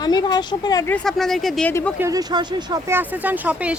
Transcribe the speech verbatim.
আমি ভাইয়ের শপের অ্যাড্রেস আপনাদেরকে দিয়ে দিব। কেউ যদি সরাসরি শপে আসতে চান শপে